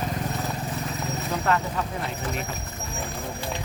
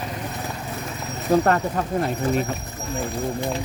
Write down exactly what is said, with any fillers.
ต้นตาจะพักที่ไหนคืนนี้ครับไม่รู้เลย